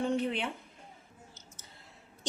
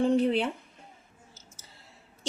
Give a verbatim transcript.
घेऊया.